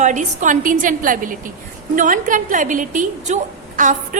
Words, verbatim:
Is contingent liability. Non-current liability जो after